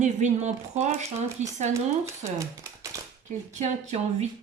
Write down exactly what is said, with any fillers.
événement proche hein, qui s'annonce, quelqu'un qui a envie de